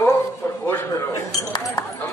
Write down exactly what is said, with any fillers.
और होश में रहो।